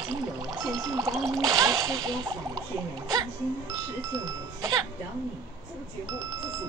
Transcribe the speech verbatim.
经由千信高一二四九四天然清新十九元起，导你自觉不自己。